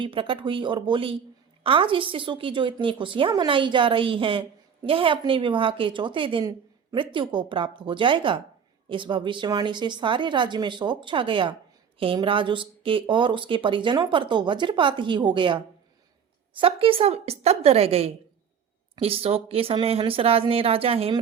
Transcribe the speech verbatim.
प्रकट हुई और बोली, आज इस शिशु की जो इतनी खुशियां मनाई जा रही हैं, यह अपने विवाह के चौथे दिन मृत्यु को प्राप्त हो जाएगा। इस भविष्यवाणी से सारे राज्य में शोक छा गया। हेमराज उसके और उसके परिजनों पर तो वज्रपात ही हो गया। सबके सब स्तब्ध रह गए। इस शोक के समय हंसराज ने राजा हेम